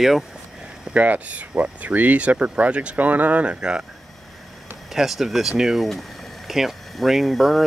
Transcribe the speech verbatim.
I've got, what, three separate projects going on. I've got test of this new camp ring burner